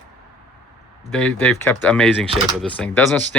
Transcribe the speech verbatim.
they they've kept amazing shape with this thing. Doesn't stink.